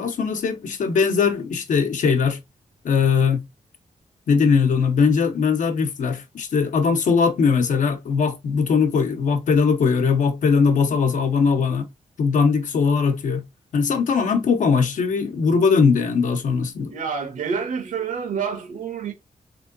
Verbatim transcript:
Daha sonrası hep işte benzer işte şeyler. Ee, ne deniyordu ona? Benzer, benzer riffler. İşte adam solo atmıyor mesela. Wah butonu koy, wah pedalı koyuyor ya. Wah pedalına basa basa abana abana. Çok dandik sololar atıyor. Hani sam- tamamen pop amaçlı bir gruba döndü yani daha sonrasında. Ya genelde söylenen Lars Ulrich